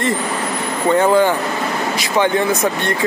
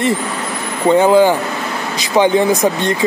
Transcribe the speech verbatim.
com ela espalhando essa bica